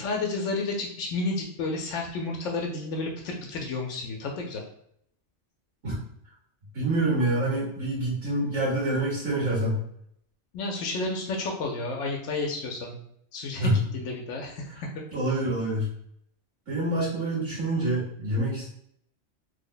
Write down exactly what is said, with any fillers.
Sadece zarıyla çıkmış minicik böyle sert yumurtaları dilinde böyle pıtır pıtır yiyormuşsun gibi. Tadı da güzel. Bilmiyorum ya. Hani bir gittiğim yerde denemek isterim şahsen. Yani sushi'lerin üstünde çok oluyor. Ayıkla ye istiyorsan. Sushi'ye gittiğinde bir daha. Olabilir olabilir. Benim başka böyle düşününce yemek